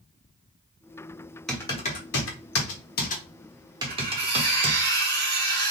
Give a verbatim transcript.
(no speech)